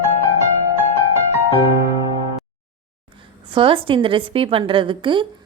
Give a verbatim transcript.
first இந்த recipe பண்ணுறதுக்கு